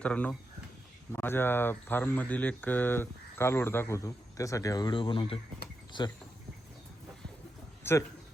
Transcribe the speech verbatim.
मित्रांनो, माझ्या फार्ममधील एक कालवड दाखवतो, त्यासाठी हा व्हिडिओ बनवतोय. चल चल